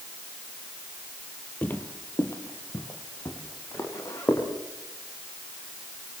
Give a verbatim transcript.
(no speech)